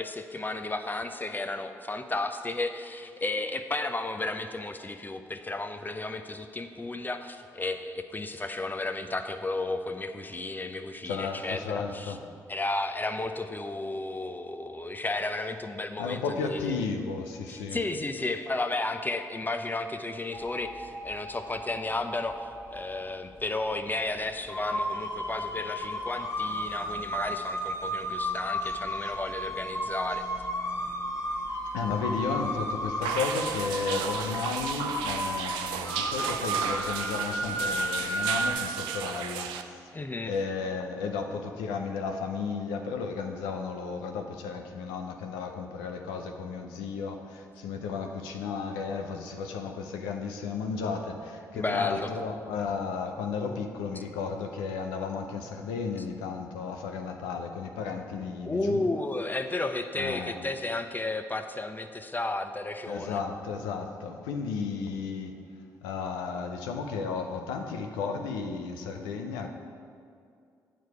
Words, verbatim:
settimane di vacanze che erano fantastiche e, e poi eravamo veramente molti di più perché eravamo praticamente tutti in Puglia e, e quindi si facevano veramente anche con le mie cugine, le mie cugine certo, eccetera certo. Era, era molto più, cioè era veramente un bel momento, era un po' più attivo, sì sì sì sì, sì. Poi vabbè anche, immagino anche i tuoi genitori, eh, non so quanti anni abbiano, eh, però i miei adesso vanno comunque quasi per la cinquantina, quindi magari sono anche un pochino più stanchi e hanno meno voglia di organizzare. Eh, ma vedi, io ho notato questa cosa che ormai eh, di solito poi si organizzano sempre mia mamma e mia sorella mm-hmm. e, e dopo tutti i rami della famiglia, però lo organizzavano loro, dopo c'era anche mio nonno che andava a comprare le cose con mio zio, si mettevano a cucinare, si facevano queste grandissime mangiate. Che bello. Uh, quando ero piccolo mi ricordo che andavamo anche in Sardegna ogni tanto a fare il Natale con i parenti di, di giù. Uh, è vero che te, eh. che te sei anche parzialmente sarda, regione. Esatto, esatto. Quindi uh, diciamo che ho, ho tanti ricordi in Sardegna